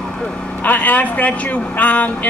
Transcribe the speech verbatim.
I ask that you um,